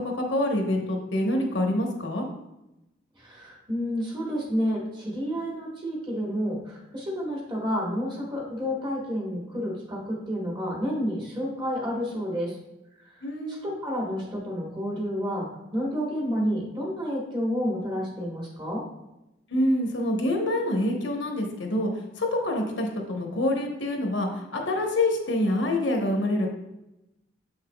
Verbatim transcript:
が関わるイベントって何かありますか？うん、そうですね。知り合いの地域でも、都市部の人が農作業体験に来る企画っていうのが年に数回あるそうです。へえ。外からの人との交流は農業現場にどんな影響をもたらしていますか？うん、その現場への影響なんですけど、外から来た人との交流っていうのは新しい視点やアイデアが生まれる